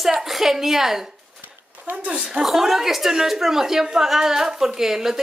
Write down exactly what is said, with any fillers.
Genial. ¿Cuántos? Juro que esto no es promoción pagada porque lo tengo